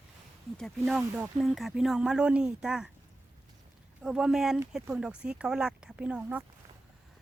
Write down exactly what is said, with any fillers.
นี่จ้ะพี่น้องดอกหนึ่งค่ะพี่น้องมาโลนี่จ้าเออบ่แมนเห็ดเพิ่งดอกสีเกาลักค่ะพี่น้องเนาะ